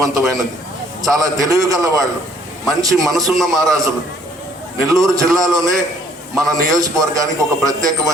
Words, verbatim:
వంతమైనది. చాలా తెలివి గల వాళ్ళు, మంచి మనసున్న మహారాజులు. నెల్లూరు జిల్లాలోనే మన నియోజకవర్గానికి ఒక ప్రత్యేకమైన